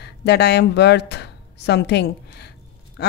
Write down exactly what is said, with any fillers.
that I am worth something.